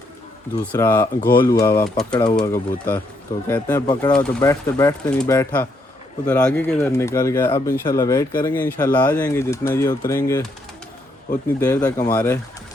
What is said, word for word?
दूसरा गोल हुआ हुआ पकड़ा हुआ कबूतर, तो कहते हैं पकड़ा हुआ तो बैठते बैठते नहीं बैठा, उधर आगे किधर निकल गया। अब इंशाल्लाह वेट करेंगे, इंशाल्लाह आ जाएंगे, जितना ये उतरेंगे उतनी देर तक हमारे